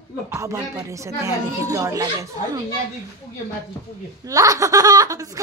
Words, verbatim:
अभर परेछ त्यहाँदेखि डर लाग्यो ल